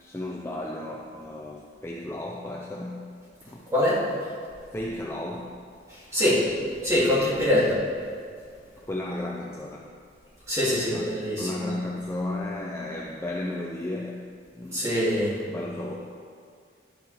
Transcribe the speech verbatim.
se non sbaglio, uh, Fake Love può essere? Qual è? Fake Love? Sì, sì, con Trippy. Quella è una gran canzone. Sì, sì, sì, bellissima. Una gran canzone, belle melodie. Sì. Bello.